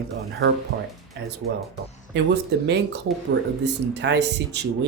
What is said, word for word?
on her part as well. And with the main culprit of this entire situation